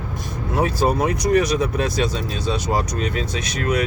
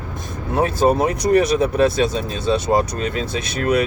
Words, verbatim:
No i co? No i czuję, że depresja ze mnie zeszła, czuję więcej siły,